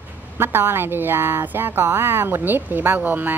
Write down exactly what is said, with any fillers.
Mắt to này thì sẽ có một nhíp thì bao gồm